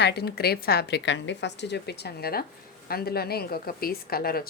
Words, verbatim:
satin crepe fabric అండి, first చూపించాను కదా అందులోనే ఇంకొక పీస్ కలర్ వచ్చి